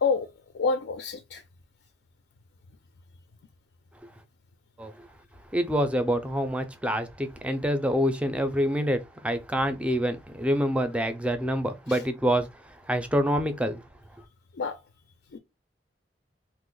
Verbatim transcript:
Oh, what was it? It was about how much plastic enters the ocean every minute. I can't even remember the exact number, but it was astronomical. Wow,